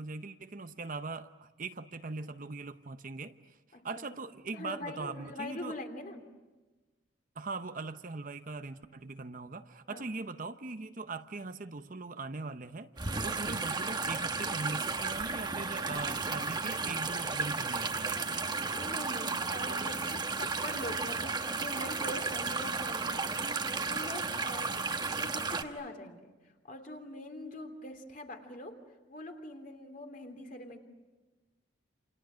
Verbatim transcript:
हो जाएगी, लेकिन उसके अलावा एक हफ्ते पहले सब लोग ये लोग पहुंचेंगे। अच्छा, अच्छा, तो तो एक बात हलवाई बताओ आप मुझे, हलवाई ये भी जो, बुलाएंगे ना? हाँ वो अलग से हलवाई का अरेंजमेंट भी करना होगा। अच्छा हाँ। ये बताओ कि ये जो आपके यहाँ से दो सौ लोग आने वाले हैं, वो पूरे दो सौ लोग एक हफ्ते पहले से आए होंगे या फिर अ, शादी के एक दो दिन पहले आए होंगे? नहीं नहीं, अ, मतलब पक्का लोग हैं, मतलब जो हमारी क्लोज फैमिली है फैमिली वो लोग अ, एक हफ्ते पहले आ जाएंगे। और जो मेन जो गेस्ट है बाकी लोग, वो लोग तीन दिन वो मेहंदी सेरेमनी